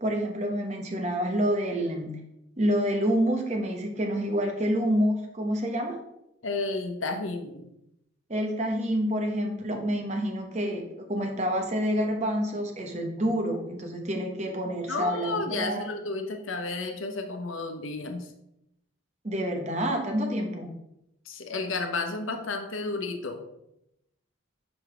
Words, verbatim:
Por ejemplo, me mencionabas lo del, lo del hummus, que me dices que no es igual que el hummus. ¿Cómo se llama? El Tajín. El tajín, por ejemplo, me imagino que como está a base de garbanzos, eso es duro, entonces tiene que ponerse a No, ya se lo ablandar. tuviste que haber hecho hace como dos días. De verdad, tanto tiempo. Sí, el garbanzo es bastante durito.